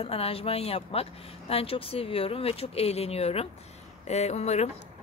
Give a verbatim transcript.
aranjman yapmak ben çok seviyorum ve çok eğleniyorum. Umarım